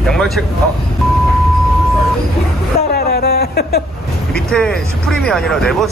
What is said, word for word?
양말 책, 아. 따라라라. 밑에 슈프림이 아니라 네버